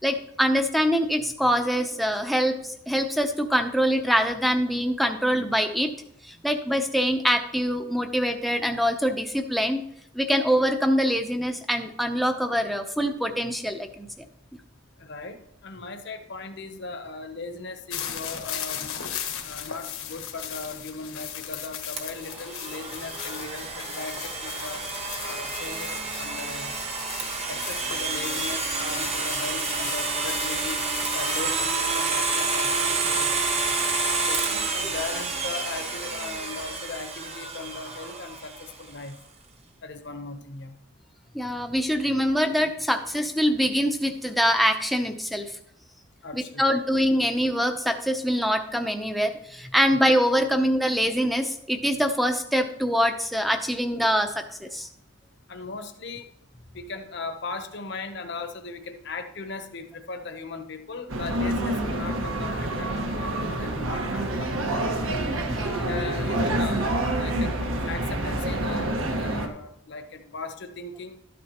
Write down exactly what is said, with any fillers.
Like understanding its causes uh, helps helps us to control it rather than being controlled by it. Like by staying active, motivated, and also disciplined, we can overcome the laziness and unlock our uh, full potential, I can say. Right. And my side point is the uh, laziness is uh, um, uh, not good for the human life because of the while little laziness can be helped to practice with the uh, changes and uh, access to the laziness harms the health and the productivity, the daily uh, taking to balance the active and also the activity from the health and successful life. That is one more thing. Yeah. Yeah, we should remember that success will begins with the action itself. Absolutely. Without doing any work, success will not come anywhere. And by overcoming the laziness, it is the first step towards uh, achieving the success. And mostly we can uh, positive mind and also the we can activeness we prefer the human people, the laziness will not come the prefer uh, in the human people. And uh, in the uh, like uh, acceptance in uh, uh, like a positive thinking